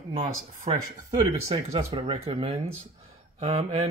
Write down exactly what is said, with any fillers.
nice fresh thirty percent because that's what it recommends. Um, and